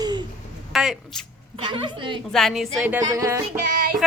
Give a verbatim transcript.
জানিছে জানিছে এটা জানা